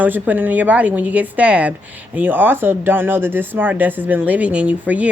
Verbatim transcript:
what you're putting in your body when you get stabbed. And you also don't know that this smart dust has been living in you for years.